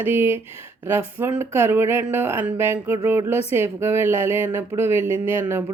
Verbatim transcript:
అది rough and curved and unbanked రోడ్లో సేఫ్గా వెళ్ళాలి అన్నప్పుడు వెళ్ళింది అన్నప్పుడు